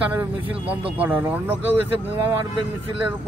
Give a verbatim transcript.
মিছিল বন্ধ করার, অন্য কেউ এসে বোমা মারবে মিছিলের